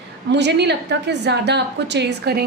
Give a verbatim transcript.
मुझे नहीं लगता कि ज़्यादा आपको चेज़ करें